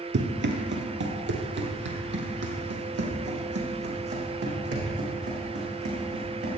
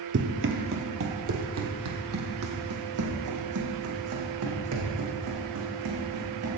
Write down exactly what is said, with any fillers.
(no speech)